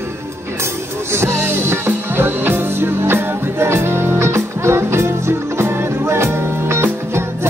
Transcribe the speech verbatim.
God needs you every day. God needs you anyway.